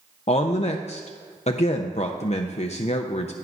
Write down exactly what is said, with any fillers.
On the next, again brought the men facing outwards,